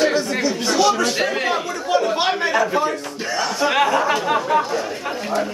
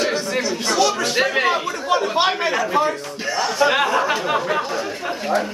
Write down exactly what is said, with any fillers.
If I made a post.